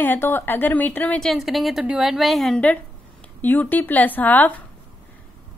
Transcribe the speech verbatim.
है तो अगर मीटर में चेंज करेंगे तो divide by hundred, UT plus half